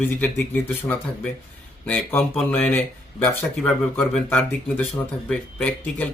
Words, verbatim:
ভিজিটের দিক নির্দেশনা থাকবে, কম্পোন্নয়নে ব্যবসা কিভাবে করবেন তার দিক নির্দেশনা থাকবে, প্র্যাকটিক্যাল